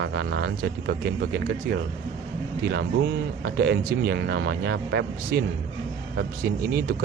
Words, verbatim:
makanan jadi bagian-bagian kecil. Di lambung ada enzim yang namanya pepsin. Pepsin ini tugas